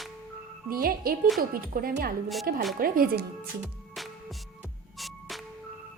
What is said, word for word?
দিয়ে এপিট ওপিট করে আমি আলুগুলোকে ভালো করে ভেজে নিচ্ছি।